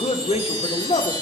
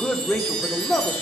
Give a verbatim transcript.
Good, Rachel, for the love of